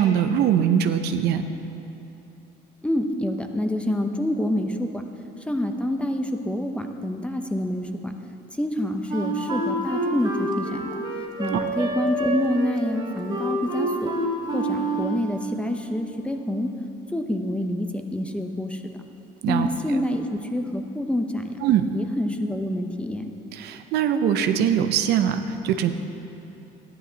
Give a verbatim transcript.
样的入门者体验？嗯，有的，那就像中国美术馆、上海当代艺术博物馆等大型的美术馆，经常是有适合大众的主题展的。那可以关注莫奈呀、梵高、毕加索，或者国内的齐白石、徐悲鸿，作品容易理解，也是有故事的。那现代艺术区和互动展呀，嗯，也很适合入门体验。那如果时间有限啊，就只